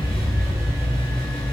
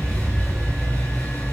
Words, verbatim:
(no speech)